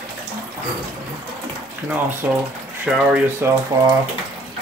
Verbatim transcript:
You can also shower yourself off